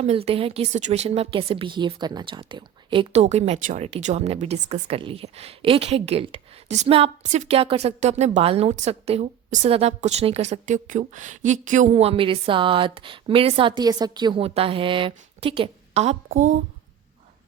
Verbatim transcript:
मिलते हैं कि इस सिचुएशन में आप कैसे बिहेव करना चाहते हो। एक तो हो गई मैच्योरिटी जो हमने अभी डिस्कस कर ली है, एक है गिल्ट जिसमें आप सिर्फ क्या कर सकते हो, अपने बाल नोच सकते हो, उससे ज़्यादा आप कुछ नहीं कर सकते हो। क्यों, ये क्यों हुआ मेरे साथ, मेरे साथ ही ऐसा क्यों होता है। ठीक है, आपको